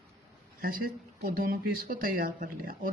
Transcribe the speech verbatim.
ऐसे तो दोनों पीस को तैयार कर लिया। और